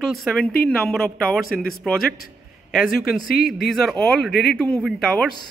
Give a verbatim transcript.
total seventeen number of towers in this project. As you can see, these are all ready to move in towers.